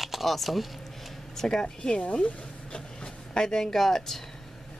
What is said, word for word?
Awesome. So I got him. I then got